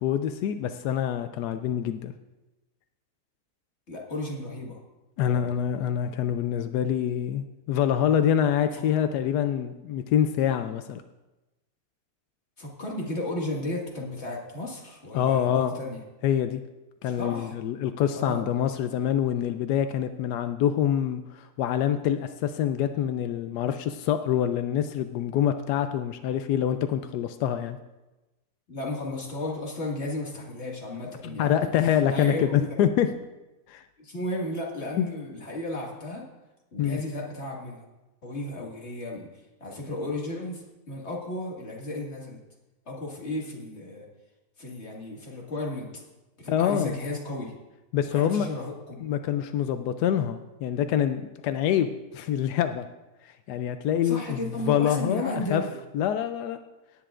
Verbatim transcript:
واوديسي، بس انا كانوا عاجبيني جدا. لا اوريجين رهيبه. انا انا انا كانوا بالنسبه لي فالهالا دي انا قاعد فيها تقريبا مئتين ساعه مثلا. فكرني كده، اوريجين ديت كانت بتاعت مصر ولا اه نقطه اه تانية؟ هي دي. كان ال- صح. ال- القصه عند اه. مصر زمان، وان البدايه كانت من عندهم، وعلامه الاساسن جت من ال- معرفش الصقر ولا النسر، الجمجمه بتاعته ومش عارف ايه، لو انت كنت خلصتها يعني. لا ما خلصتهاش اصلا، جهازي ما استحملهاش عامه يعني. حرقتها لك انا كده. هحرقه كده. مش مهم، لا لان الحقيقه لعبتها وجهازي مم. تع- تعب منها. طويله قوي هي. على فكره اوريجينز من اقوى الاجزاء اللي نزلت. اقوى في ايه؟ في ال في ال يعني في الريكويرمنت. بتبقى عايزه اه، جهاز قوي، بس كارت هم شاشه رهيب. ما كانوش مظبطينها يعني، ده كان كان عيب في اللعبة. يعني هتلاقي صح كده، هم بس اللي الفالهالا عندي اخف. انا. لا لا لا لا،